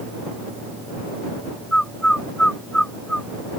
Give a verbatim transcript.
(no speech)